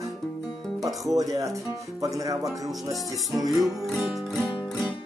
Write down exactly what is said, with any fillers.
подходят, по нравоокружности снуют.